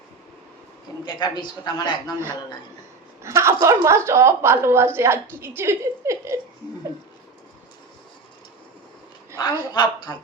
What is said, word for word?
চিমকেকার biscuit আমার একদম ভালো লাগে না। আমার মা সব ভালোবাসে, আর কিছু আমি সব খাই।